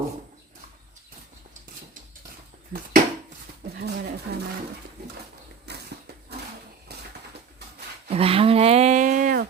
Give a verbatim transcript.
ไปพังมาแล้วพังมาแล้วไปพังแล้ว